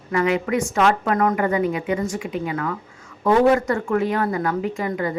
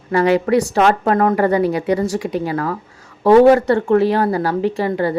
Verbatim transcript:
நாங்கள் எப்படி ஸ்டார்ட் பண்ணோன்றதை நீங்கள் தெரிஞ்சுக்கிட்டிங்கன்னா ஒவ்வொருத்தருக்குள்ளேயும் அந்த நம்பிக்கைன்றது